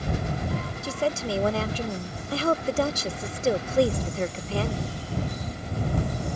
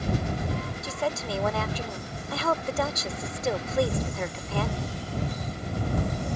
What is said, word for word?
She said to me one afternoon, "I hope the Duchess is still pleased with her companion."